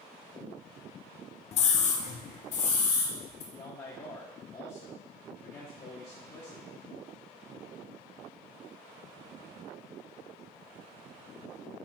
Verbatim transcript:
Down by guard, also against goalie simplicity.